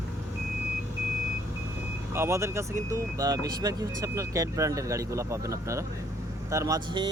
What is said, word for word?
আমাদের কাছে কিন্তু বেশিরভাগই হচ্ছে আপনার ক্যাট ব্র্যান্ডের গাড়িগুলো পাবেন আপনারা। তার মাঝে